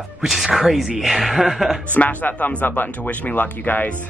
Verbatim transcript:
which is crazy. Smash that thumbs up button to wish me luck, you guys.